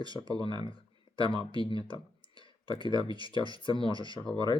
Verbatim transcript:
ще полонених тема піднята. Так іде відчуття, що це може ще говорити.